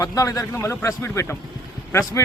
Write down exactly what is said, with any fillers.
పద్నాలుగు తారీఖున మళ్ళీ ప్రెస్ మీట్ పెట్టాం. Press meet